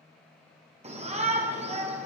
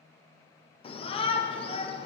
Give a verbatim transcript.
(no speech)